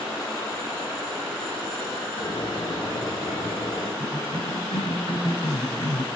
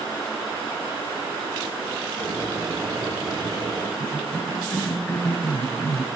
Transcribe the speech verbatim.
(no speech)